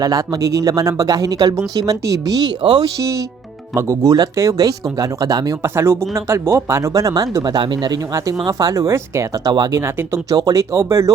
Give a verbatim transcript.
lahat magiging laman ng bagahe ni Kalbong Seaman T V. Oh, she! Magugulat kayo guys kung gaano kadami yung pasalubong ng kalbo. Paano ba naman dumadami na rin yung ating mga followers, kaya tatawagin natin tong Chocolate Overload.